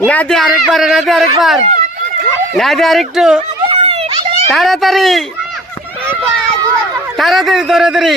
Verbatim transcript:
না দে আরেকবার, না দে আরেকবার, না দে আরেকটু, তাড়াতাড়ি তাড়াতাড়ি তাড়াতাড়ি।